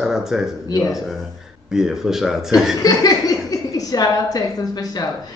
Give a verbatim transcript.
Shout out Texas. You yes. know what I'm saying? Yeah, for sure. Texas. Shout out Texas for sure.